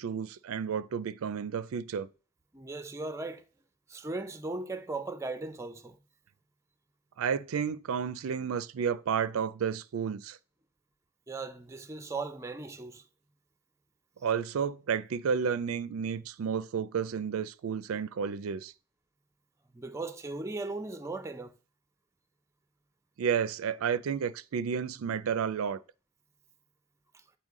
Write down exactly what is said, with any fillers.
choose, and what to become in the future. Yes, you are right. Students don't get proper guidance also. I think counseling must be a part of the schools. Yeah, this will solve many issues. Also, practical learning needs more focus in the schools and colleges. Because theory alone is not enough. Yes, I I think experience matter a lot.